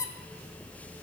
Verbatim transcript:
(no speech)